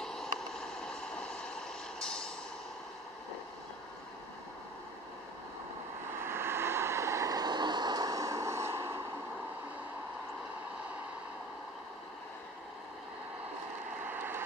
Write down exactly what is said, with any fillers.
(no speech)